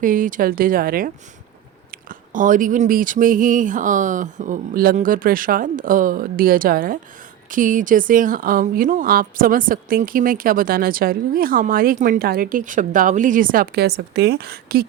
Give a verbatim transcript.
पे ही चलते जा रहे हैं। और इवन बीच में ही लंगर प्रसाद दिया जा रहा है कि जैसे यू नो आप समझ सकते हैं कि मैं क्या बताना चाह रही हूँ कि हमारी एक मेंटालिटी, एक शब्दावली जिसे आप कह सकते हैं कि